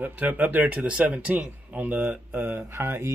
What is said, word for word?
Up, to, up there to the seventeenth on the uh, high E.